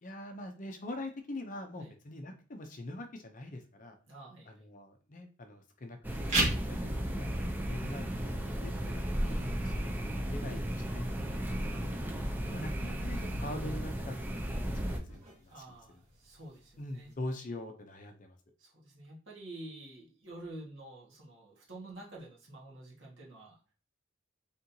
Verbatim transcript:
いや、まあ、ね、将来的にはもうはい。別になくても死ぬわけじゃないですから、ああ、はいあはい。の、ね、あの、少なくとも何かこう、今の状況でしかね、あの、仕事が出ないようにしないと、ま、なんか、ちょっと不安になった時とかは自分で全部なしにする。ああ、そうですようん、ね。どうしようって悩んでます。そうですね、やっぱり夜のその布団の中でのスマホの時間っていうのは